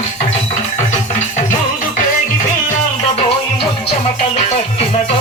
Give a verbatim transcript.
ముందు పేగి పిల్లంద పోయి ముచ్చమటలు పట్టిన